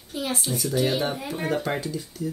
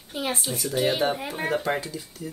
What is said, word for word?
Quem assiste? Isso daí é da, é da parte de, de